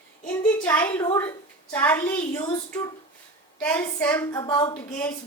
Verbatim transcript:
In the childhood, Charlie used to tell Sam about Gail's